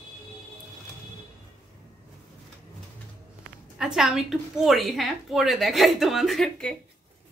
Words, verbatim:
আচ্ছা আমি একটু পড়ি, হ্যাঁ পড়ে দেখাই তোমাদেরকে।